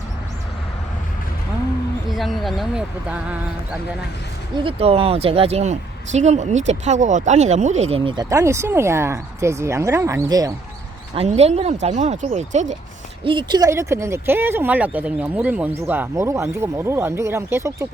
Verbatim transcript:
아, 이 장미가 너무 예쁘다. 단단한. 이것도 제가 지금 지금 밑에 파고 땅에다 묻어야 됩니다. 땅에 심어야 되지. 안 그러면 안 돼요. 안 된 거라면 잘못 주고 저기 이게 키가 이렇게 있는데 계속 말랐거든요. 물을 못 주가 모르고 안 주고 모르고 안 주고 이러면 계속 죽고